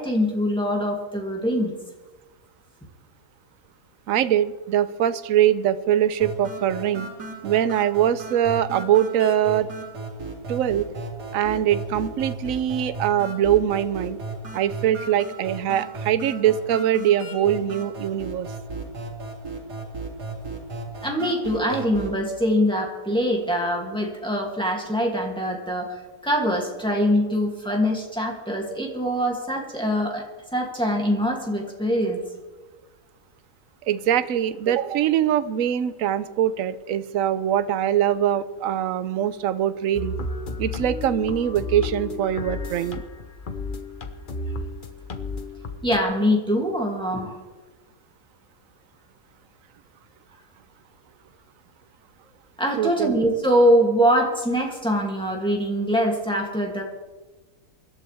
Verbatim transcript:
Into Lord of the Rings. I did the first read The Fellowship of a Ring when I was uh, about uh, twelve, and it completely uh, blew my mind. I felt like I, ha- I did discovered a whole new universe. Uh, me too. I remember staying up late uh, with a flashlight under the covers, trying to finish chapters. It was such a such an immersive experience. Exactly, that feeling of being transported is uh, what I love uh, uh, most about reading. It's like a mini vacation for your brain. Yeah, me too. Uh, uh, Totally. totally. So, what's next on your reading list after the